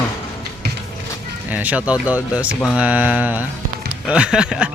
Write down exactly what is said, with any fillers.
Ayan, shoutout daw, daw sa mga